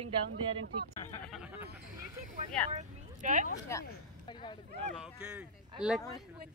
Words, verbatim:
down there and take. You take one yeah. more of me? Good? Yeah. Okay. Look.